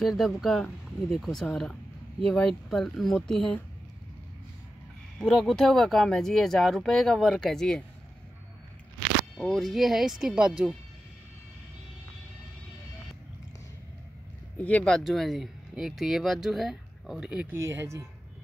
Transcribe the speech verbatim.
फिर दबका, ये देखो सारा ये वाइट पर मोती हैं, पूरा गुथा हुआ काम है जी। ये हजार रुपये का वर्क है जी ये। और ये है इसकी बाजू, ये बाजू है जी, एक तो ये बाजू है और एक ये है जी।